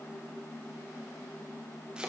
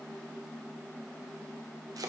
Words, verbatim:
(no speech)